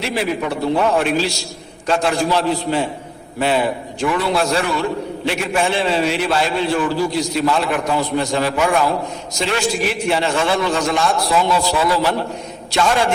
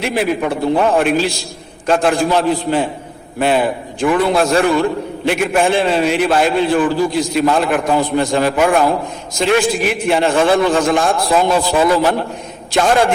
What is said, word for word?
हिंदी में भी पढ़ दूंगा और इंग्लिश का तर्जुमा भी उसमें मैं जोड़ूंगा जरूर, लेकिन पहले मैं मेरी बाइबल जो उर्दू की इस्तेमाल करता हूं उसमें से मैं पढ़ रहा हूं। श्रेष्ठ गीत यानी गजल व गजलात, सॉन्ग ऑफ सोलोमन, चार